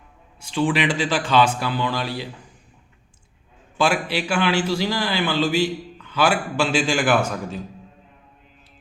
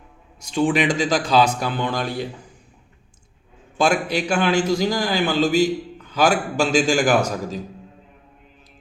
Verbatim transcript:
Student ਦੇ ਤਾਂ ਖਾਸ ਕੰਮ ਆਉਣ ਵਾਲੀ ਹੈ। ਪਰ ਇਹ ਕਹਾਣੀ ਤੁਸੀਂ ਨਾ ਐ ਮੰਨ ਲਓ ਵੀ ਹਰ ਬੰਦੇ 'ਤੇ ਲਗਾ ਸਕਦੇ ਹੋ।